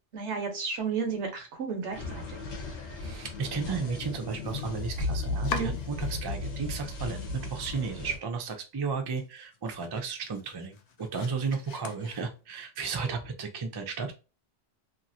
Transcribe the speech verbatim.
Na ja, jetzt jonglieren sie mit acht Kugeln gleichzeitig. Ich kenne ein Mädchen zum Beispiel aus Amelies Klasse. Ja? Die hat montags Geige, dienstags Ballett, mittwochs Chinesisch, donnerstags Bio-A G und freitags Schwimmtraining. Und dann soll sie noch Vokabeln. Ja. Wie soll da bitte Kind dein Stadt?